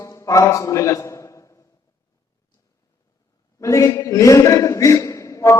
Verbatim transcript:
पारा सोडलेला असतो. म्हणजे नियंत्रित वीज